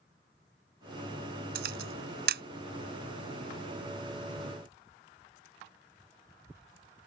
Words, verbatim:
(no speech)